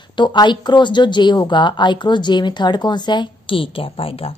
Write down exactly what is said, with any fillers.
तो आई क्रॉस जो जे होगा, आई क्रॉस जे में थर्ड कौन सा है, के कैप आएगा।